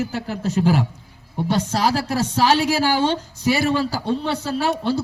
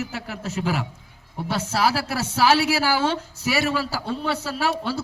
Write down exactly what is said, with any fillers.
ಇರ್ತಕ್ಕಂಥ ಶಿಬಿರ. ಒಬ್ಬ ಸಾಧಕರ ಸಾಲಿಗೆ ನಾವು ಸೇರುವಂತ ಹುಮ್ಮಸ್ಸನ್ನ ಒಂದು